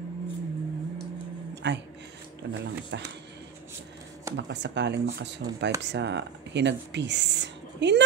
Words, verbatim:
Ay, ito na lang ita. Baka sakaling makasurvive sa hinagpis. Hinag